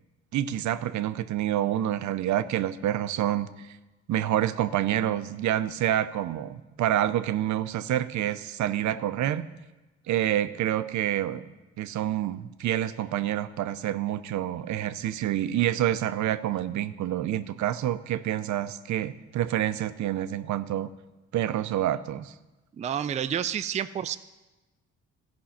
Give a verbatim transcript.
Y quizá porque nunca he tenido uno en realidad, que los perros son mejores compañeros, ya sea como para algo que a mí me gusta hacer, que es salir a correr. Eh, creo que, que son fieles compañeros para hacer mucho ejercicio y, y eso desarrolla como el vínculo. Y en tu caso, ¿qué piensas? ¿Qué preferencias tienes en cuanto a perros o gatos? No, mira, yo sí cien por ciento